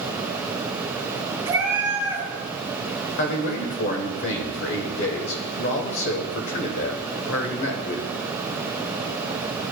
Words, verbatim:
Having waited for him in vain for eighty days, Raleigh sailed for Trinidad, where he met with